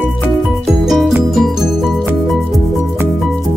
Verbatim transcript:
(no speech)